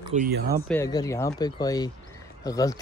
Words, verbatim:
कोई यहाँ पे अगर यहाँ पे कोई गलती